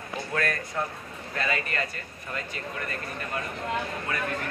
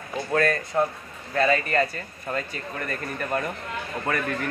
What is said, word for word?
ওপরে সব ভ্যারাইটি আছে, সবাই চেক করে দেখে নিতে পারো। ওপরে বিভিন্ন